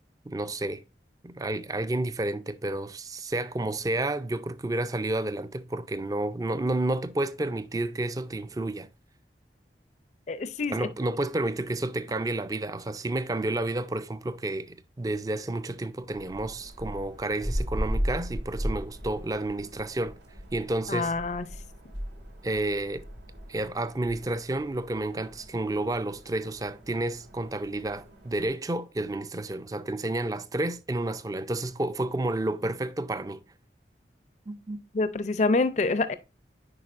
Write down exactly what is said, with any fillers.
no sé, al- alguien diferente, pero sea como sea, yo creo que hubiera salido adelante porque no, no, no, no te puedes permitir que eso te influya. Eh, sí, Sea, no, sí, no puedes permitir que eso te cambie la vida. O sea, sí me cambió la vida, por ejemplo, que desde hace mucho tiempo teníamos como carencias económicas y por eso me gustó la administración. Y entonces, ah, sí, eh, eh, administración, lo que me encanta es que engloba a los tres. O sea, tienes contabilidad, derecho y administración. O sea, te enseñan las tres en una sola. Entonces, co- fue como lo perfecto para mí. ujú, precisamente, o sea,